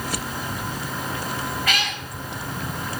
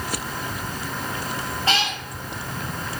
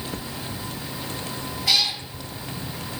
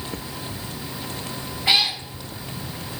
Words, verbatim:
(no speech)